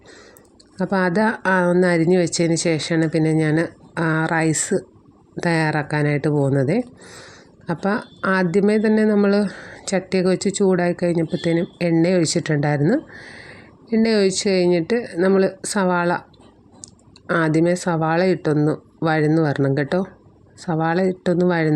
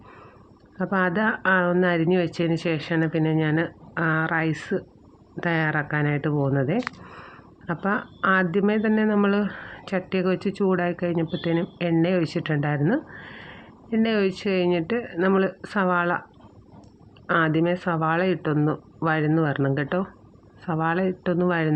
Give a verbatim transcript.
അപ്പോൾ അത് ഒന്ന് അരിഞ്ഞ് വെച്ചതിന് ശേഷമാണ് പിന്നെ ഞാൻ റൈസ് തയ്യാറാക്കാനായിട്ട് പോകുന്നത്. അപ്പോൾ ആദ്യമേ തന്നെ നമ്മൾ ചട്ടിയൊക്കെ വെച്ച് ചൂടായി കഴിഞ്ഞപ്പോഴത്തേനും എണ്ണ ഒഴിച്ചിട്ടുണ്ടായിരുന്നു. എണ്ണ ഒഴിച്ച് കഴിഞ്ഞിട്ട് നമ്മൾ സവാള ആദ്യമേ സവാള ഇട്ടൊന്ന് വഴന്ന് വരണം കേട്ടോ. സവാള ഇട്ടൊന്ന് വഴന്ന്